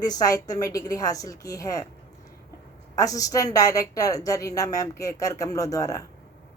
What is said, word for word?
साहित्य में डिग्री हासिल की है असिस्टेंट डायरेक्टर जरीना मैम के कर कमलों द्वारा।